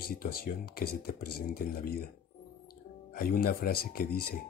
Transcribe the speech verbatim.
situación que se te presente en la vida. Hay una frase que dice,